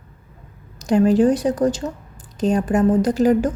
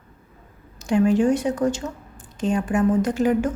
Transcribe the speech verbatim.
તમે જોઈ શકો છો કે આપણા મોદક લડ્ડુ